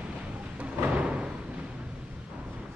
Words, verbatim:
(no speech)